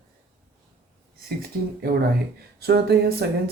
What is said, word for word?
Sixteen एवढा आहे. So आता ह्या सगळ्यांचा